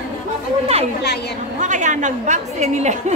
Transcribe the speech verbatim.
Wala yan. Kaya nag-box eh nila.